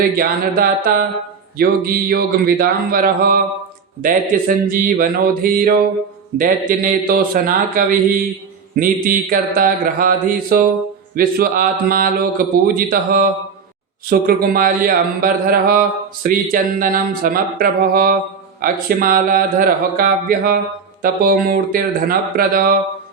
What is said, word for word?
ज्ञानदाता योगी योगं विदाम्बरः दैत्य संजीवनो धीरो दैत्य नेतो सना कविः नीतिकर्ता ग्रहाधीशो विश्व आत्मा लोक पूजितः शुक्रकुमार्य अंबरधरः श्रीचंदनं समप्रभः अक्षमालाधरः काव्यः तपोमूर्तिर्धनप्रदः